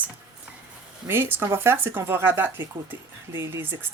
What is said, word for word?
Mais ce qu'on va faire, c'est qu'on va rabattre les côtés, les, les extrémités.